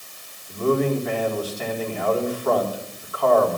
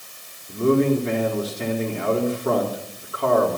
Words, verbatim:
The moving man was standing out in front of the car